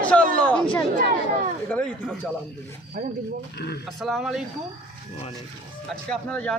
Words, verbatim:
ইনশাআল্লাহ ইনশাআল্লাহ এখানে ইতি করছি আলহামদুলিল্লাহ। আসসালামু আলাইকুম। আজকে আপনারা